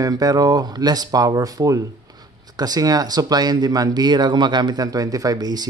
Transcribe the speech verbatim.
pero less powerful. Kasi nga, supply and demand, bihira gumagamit ng twenty-five A C